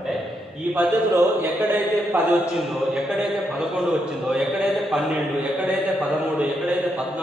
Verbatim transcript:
అంటే ఈ పద్ధతిలో ఎక్కడైతే పది వచ్చిందో, ఎక్కడైతే పదకొండు వచ్చిందో, ఎక్కడైతే పన్నెండు, ఎక్కడైతే పదమూడు, ఎక్కడైతే పద్నాలుగు